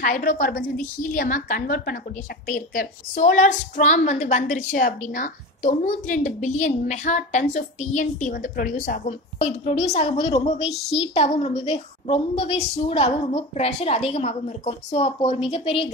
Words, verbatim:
Hydrocarbons வந்து ஹீலியமா convert பண்ணக்கூடிய சக்தி இருக்கு. சோலார் ஸ்ட்ரார்ம் வந்து வந்துருச்சு அப்படின்னா தொண்ணூத்தி ரெண்டு billion mega tons of DND வந்து ப்ரொடியூஸ் ஆகும். இது ப்ரொடியூஸ் ஆகும்போது ரொம்பவே ஹீட்டாகவும் ரொம்பவே ரொம்பவே சூடாகவும் ரொம்ப ப்ரெஷர் அதிகமாகவும் இருக்கும். ஸோ அப்போ ஒரு மிகப்பெரிய